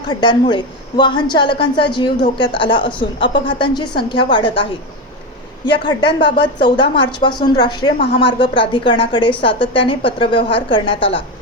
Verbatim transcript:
खड्ड्यांमुळे वाहन चालकांचा जीव धोक्यात आला असून अपघातांची संख्या वाढत आहे। या खड्ड्यांबाबत चौदा मार्चपासून राष्ट्रीय महामार्ग प्राधिकरणाकडे सातत्याने पत्रव्यवहार करण्यात आला।